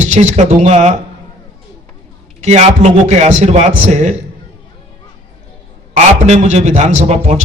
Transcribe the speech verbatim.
इस चीज का दूंगा कि आप लोगों के आशीर्वाद से आपने मुझे विधानसभा पहुंचा